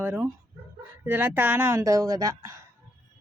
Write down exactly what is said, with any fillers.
வரும். இதெல்லாம் தானாக வந்தவங்க தான்.